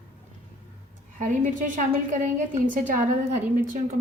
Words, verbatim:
हरी मिर्चें शामिल करेंगे, तीन से चार अदद हरी मिर्चें उनको